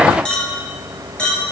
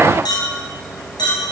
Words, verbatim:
(no speech)